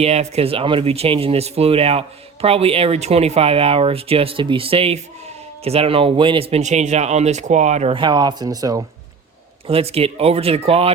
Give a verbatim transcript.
because I'm going to be changing this fluid out probably every twenty-five hours just to be safe, because I don't know when it's been changed out on this quad or how often. So let's get over to the quad